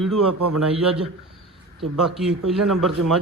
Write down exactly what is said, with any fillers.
Video ਆਪਾਂ ਬਣਾਈ ਅੱਜ। ਤੇ ਬਾਕੀ ਪਹਿਲੇ ਨੰਬਰ ਤੇ